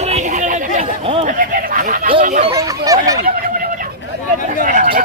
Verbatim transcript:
Oh.